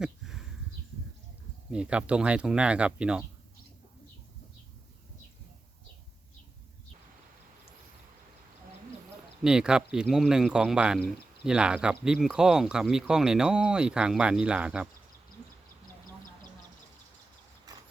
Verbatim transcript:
นี่ครับทงไฮทงหน้าครับพี่น้องนี่ครับอีกมุมหนึ่งของบ้านนิลาครับริมคลองครับมีคลองในน้อยข้างบ้านนิลาครับ